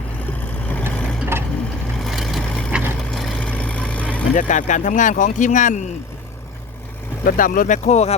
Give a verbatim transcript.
บรรยากาศการทำงานของทีมงานรถดำรถแมคโครครับ